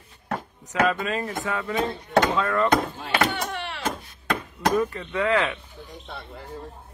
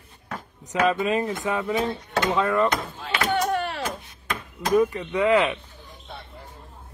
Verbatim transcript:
It's happening, it's happening. A little higher up. Look at that.